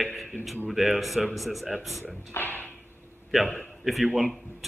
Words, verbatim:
into their services, apps, and yeah, if you want